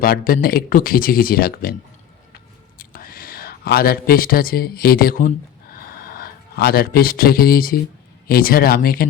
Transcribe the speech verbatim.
বাটবেন না, একটু খিচিখিচি রাখবেন। আদার পেস্ট আছে, এই দেখুন আদার পেস্ট রেখে দিয়েছি। এছাড়া আমি এখানে